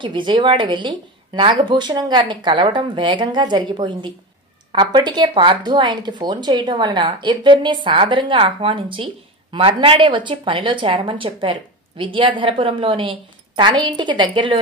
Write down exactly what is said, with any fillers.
విజయవాడ వెళ్లి నాగభూషణం గారిని కలవటం వేగంగా జరిగిపోయింది. అప్పటికే పార్థు ఆయనకి ఫోన్ చేయటం వలన ఇద్దరినీ సాదరంగా ఆహ్వానించి మర్నాడే వచ్చి పనిలో చేరమని చెప్పారు. విద్యాధరపురంలోనే తన ఇంటికి దగ్గరలో